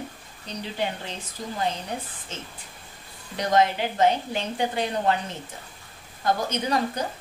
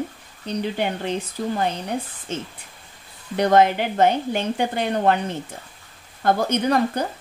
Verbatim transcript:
into ten raised to minus eight divided by length എത്രയായിരുന്നു one meter. അപ്പോൾ ഇത് നമുക്ക്